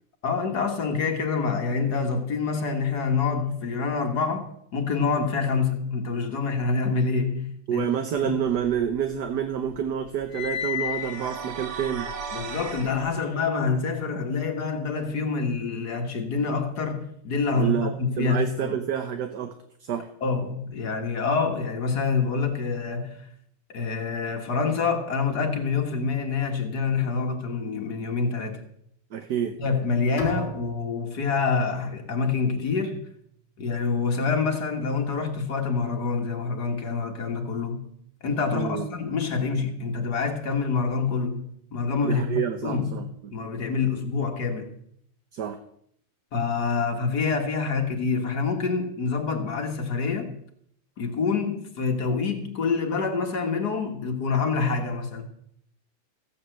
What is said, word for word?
اه انت اصلا كده كده مع- يعني انت ظابطين مثلا ان احنا هنقعد في اليونان اربعه، ممكن نقعد فيها خمسه، انت مش ضامن احنا هنعمل ايه. لان ومثلا لما ن- نزهق منها ممكن نقعد فيها ثلاثة ونقعد أربعة في مكان تاني. بالظبط، انت على حسب بقى ما هنسافر هنلاقي بقى البلد فيهم اللي هتشدنا اكتر دي اللي اللي هنقعد هتبقى فيها. عايز تعمل فيها حاجات أكتر، صح؟ اه يعني اه يعني مثلا بقول لك آه، آه، فرنسا انا متاكد مليون في الميه ان هي هتشدنا ان احنا نقعد اكتر من من يومين ثلاثه. أكيد. مليانه وفيها اماكن كتير يعني. وسلام مثلا لو انت رحت في وقت مهرجان زي مهرجان كان ولا الكلام ده كله، انت هتروح اصلا اه، مش هتمشي، انت هتبقى عايز تكمل المهرجان كله. المهرجان ما دي بيتعملش حقيقة، صح صح. يوم، ما بيتعمل اسبوع كامل. صح. ف... ففيها فيها حاجات كتير، فاحنا ممكن نظبط ميعاد السفريه يكون في توقيت كل بلد مثلا منهم تكون عامله حاجه مثلا.